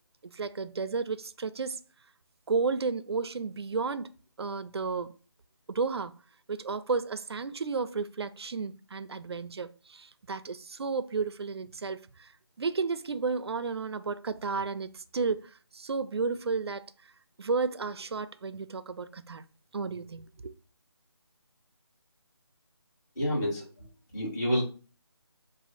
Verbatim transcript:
It's like a desert which stretches golden ocean beyond uh, the Doha, which offers a sanctuary of reflection and adventure. That is so beautiful in itself. We can just keep going on and on about Qatar, and it's still so beautiful that words are short when you talk about Qatar. What do you think? Yeah, means you you will